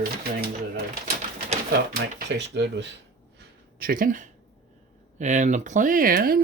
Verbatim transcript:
things that I thought might taste good with chicken. And the plan